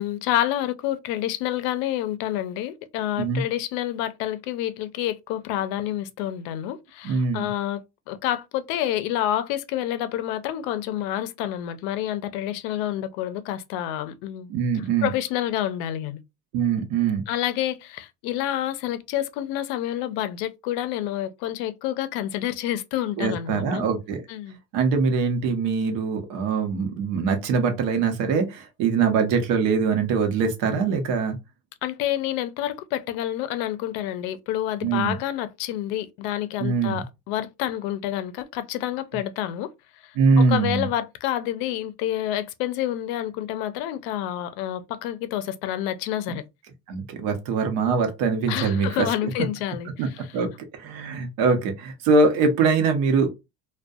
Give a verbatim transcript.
హ్మ్. చాలా వరకు ట్రెడిషనల్‌గానే ఉంటానండి. ఆహ్, హుహు. ట్రెడిషనల్ బట్టలకి వీటిలకి ఎక్కువ ప్రాధాన్యం ఇస్తూ ఉంటాను. హ్మ్. ఆహ్, కాకపోతే ఇలా ఆఫీస్‌కి వెళ్ళేటప్పుడు మాత్రం కొంచెం మారుస్తాననమాట. మరీ అంత ట్రెడిషనల్‌గా ఉండకూడదు. కాస్త హ్మ్. హ్మ్. హ్మ్. ప్రొఫెషనల్‌గా ఉండాలి అని. హ్మ్. హ్మ్. అలాగే ఇలా సెలెక్ట్ చేసుకుంటున్న సమయంలో బడ్జెట్ కూడా నేను కొంచెం ఎక్కువగా కన్సిడర్ చేస్తూ ఉంటాననమాట. చేస్తారా? ఓకే. హ్మ్. అంటే మీరేంటి మీరు ఆహ్, నచ్చిన బట్టలైనా సరే, ఇది నా బడ్జెట్‌లో లేదు అనంటే వదిలేస్తారా? లేక అంటే నేనెంత వరకు పెట్టగలను అని అనుకుంటానండి. ఇప్పుడు అది హ్మ్. బాగా నచ్చింది. దానికి అంత హ్మ్. వర్త్ అనుకుంటే గనక ఖచ్చితంగా పెడతాను. ఒకవేళ హ్మ్. వర్త్ కాదిది ఇంత ఎక్స్‌పెన్సివ్ ఉంది అనుకుంటే మాత్రం ఇంకా ఆహ్, పక్కకి తోసేస్తాను. అది నచ్చినా సరే. Okay. Okay. Worth Verma worth అనిపించాలి మీకు ఫస్ట్. అనిపించాలి. ఓకే. ఓకే. సో, ఎప్పుడైనా మీరు